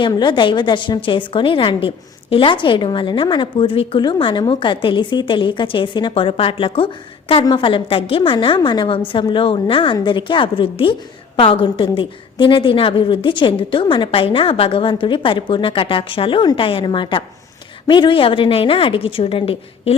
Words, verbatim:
ఆలయంలో దైవ దర్శనం చేసుకొని రండి. ఇలా చేయడం వలన మన పూర్వీకులు మనము తెలిసి తెలియక చేసిన పొరపాట్లకు కర్మఫలం తగ్గి మన మన వంశంలో ఉన్న అందరికీ అభివృద్ధి బాగుంటుంది. దినదిన అభివృద్ధి చెందుతూ మన పైన భగవంతుడి పరిపూర్ణ కటాక్షాలు ఉంటాయన్నమాట. మీరు ఎవరినైనా అడిగి చూడండి. ఇలా